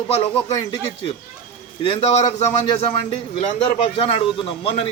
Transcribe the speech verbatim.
రూపాయలు ఒక్కొక్క ఇంటికి ఇచ్చారు. ఇది ఎంతవరకు సమంజసమండి? వీళ్ళందరూ పక్షాన్ని అడుగుతున్నాం. మొన్న